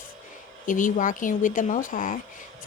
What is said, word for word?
if you walking with the Most High.